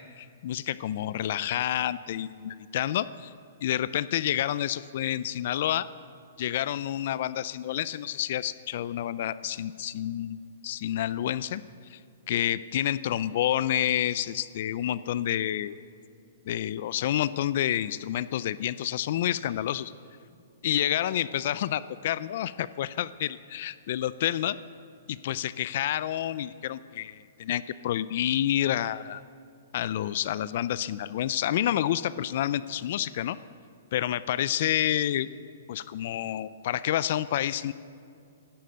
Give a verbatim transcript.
música como relajante y meditando, y de repente llegaron, eso fue en Sinaloa, llegaron una banda sinaloense, no sé si has escuchado una banda sin, sin, sinaloense, que tienen trombones, este, un montón de, de, o sea, un montón de instrumentos de viento, o sea, son muy escandalosos. Y llegaron y empezaron a tocar, ¿no? Afuera del, del hotel, ¿no? Y pues se quejaron y dijeron que tenían que prohibir a, a, los, a las bandas sinaloenses. A mí no me gusta personalmente su música, ¿no? Pero me parece, pues como, ¿para qué vas a un país sin